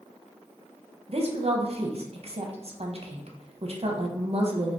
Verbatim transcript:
This was all the feast except sponge cake, which felt like muslin